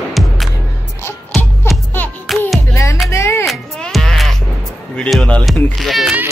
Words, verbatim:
Video बना ले।